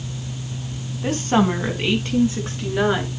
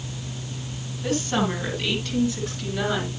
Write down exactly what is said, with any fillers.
This summer of eighteen sixty-nine,